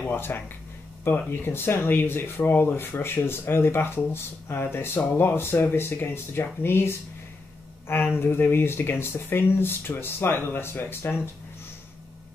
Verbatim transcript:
war tank, but you can certainly use it for all of Russia's early battles. Uh, they saw a lot of service against the Japanese, and they were used against the Finns to a slightly lesser extent.